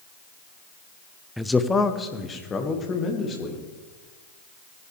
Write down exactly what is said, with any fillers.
As a fox, I struggled tremendously.